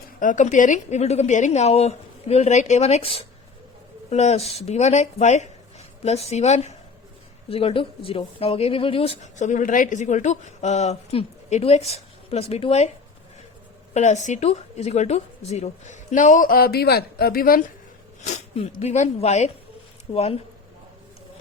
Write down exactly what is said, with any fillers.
uh, comparing. We will do comparing. Now we will write a one x plus b one y plus c one is equal to zero. Now again we will use, so we will write is equal to uh, hmm, a two x plus b two y plus c two is equal to zero. Now uh, b one, uh, b one, hmm, b one y one